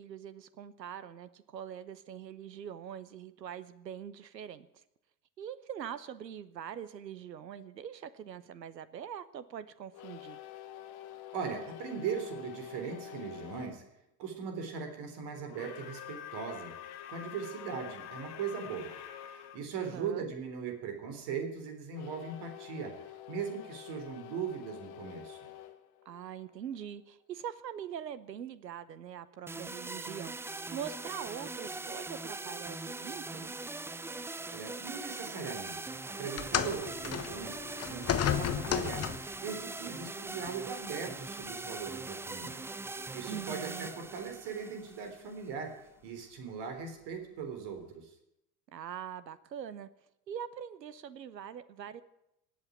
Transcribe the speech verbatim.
filhos, eles contaram, né, que colegas têm religiões e rituais bem diferentes. E ensinar sobre várias religiões deixa a criança mais aberta ou pode confundir? Olha, aprender sobre diferentes religiões costuma deixar a criança mais aberta e respeitosa com a diversidade, é uma coisa boa. Isso ajuda a Aham. diminuir preconceitos e desenvolve empatia, mesmo que surjam dúvidas no começo. Ah, entendi. E se a família ela é bem ligada, né, à própria religião, mostrar outras pode atrapalhar esse vínculo? Olha, não necessariamente. Apresentar outras religiões não precisa atrapalhar, desde que exista um diálogo aberto sobre os valores da família. Isso pode até fortalecer a identidade familiar e estimular respeito pelos outros. Ah, bacana. E aprender sobre várias,